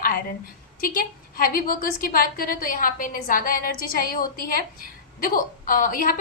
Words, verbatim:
Iron, ठीक है। Heavy workers की बात करें तो यहाँ पे इन्हें ज़्यादा एनर्जी चाहिए होती है। देखो यहाँ पे